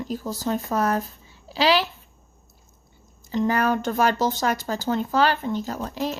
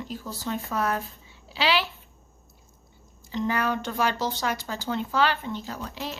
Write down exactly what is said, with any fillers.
equals twenty-five A. And now divide both sides by twenty-five and you get what A